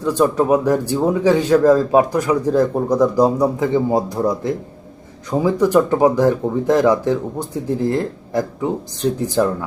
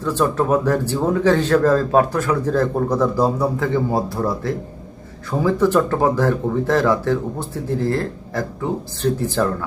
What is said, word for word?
চট্টোপাধ্যায়ের জীবনীকার হিসেবে আমি পার্থসারথী রায় কলকাতার দমদম থেকে মধ্যরাতে সৌমিত্র চট্টোপাধ্যায়ের কবিতায় রাতের উপস্থিতি নিয়ে একটু স্মৃতিচারণা।